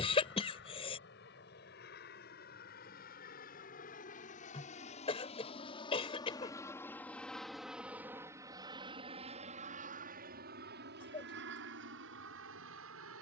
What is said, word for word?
(no speech)